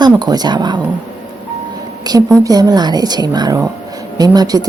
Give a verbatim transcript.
မခေါ်ကြပါဘူးခင်ပွန်းပြန်မလာတဲ့အချိန်မှာတော့မိမဖြစ်သူ